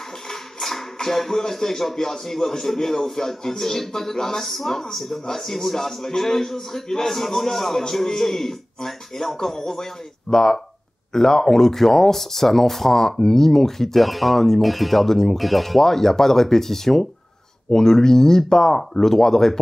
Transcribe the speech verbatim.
Tiens, vous pouvez rester avec Jean-Pierre, s'il voit vous êtes mieux, il va vous faire une petite place. J'ai pas de quoi m'asseoir. C'est dommage. Bah, si vous là, ça va être joli. Si vous là, ça va être joli. Et là encore, en revoyant les... Bah, là, en l'occurrence, ça n'enfreint ni mon critère un, ni mon critère deux, ni mon critère trois. Il n'y a pas de répétition. On ne lui nie pas le droit de répondre.